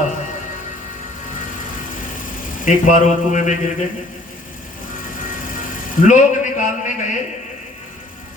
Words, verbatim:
एक बार वो कुएं में गिर गए, लोग निकालने गए